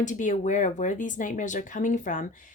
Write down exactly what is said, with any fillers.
to be aware of where these nightmares are coming from